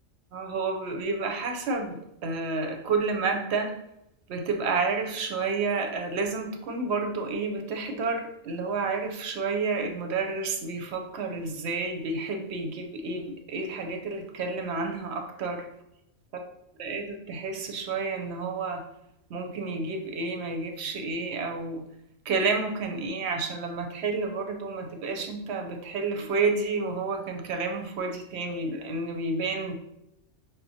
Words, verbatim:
هو ب بيبقى حسب آآ كل مادة بتبقى عارف شوية آآ لازم تكون برضه إيه بتحضر اللي هو عارف شوية المُدرِّس بيفكّر إزاي، بيحب يجيب إيه، إيه الحاجات اللي اتكلّم عنها أكتر، فبتبقى قادر تحس شوية إن هو ممكن يجيب إيه، ما يجيبش إيه، أو كلامه كان إيه، عشان لمّا تحِل برضه ما تبقاش أنت بتحِل في وادي وهو كان كلامه في وادي تاني، لإن بيبان